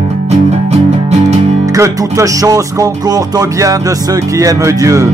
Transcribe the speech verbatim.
Que toute chose concourt au bien de ceux qui aiment Dieu.